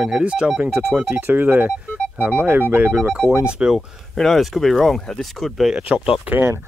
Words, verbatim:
It is jumping to twenty-two there. Uh, may even be a bit of a coin spill. Who knows, could be wrong. Uh, this could be a chopped up can.